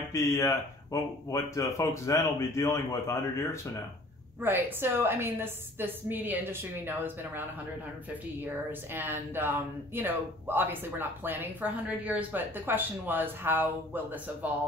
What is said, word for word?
be uh, what, what uh, folks then will be dealing with one hundred years from now. Right. So, I mean, this this media industry we know has been around one hundred, one hundred fifty years. And, um, you know, obviously we're not planning for one hundred years, but the question was, how will this evolve?